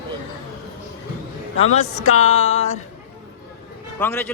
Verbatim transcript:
नमस्कार. कॉंग्रॅच्युलेशन.